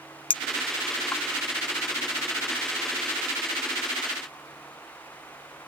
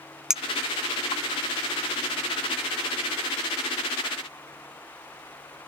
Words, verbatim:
(no speech)